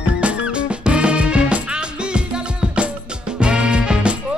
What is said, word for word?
(no speech)